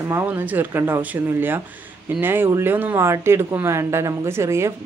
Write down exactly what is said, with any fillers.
മാവൊന്നും ചേർക്കേണ്ട ആവശ്യമൊന്നുമില്ല. പിന്നെ ഉള്ളിയൊന്നും വാട്ടിയെടുക്കും വേണ്ട, നമുക്ക് ചെറിയ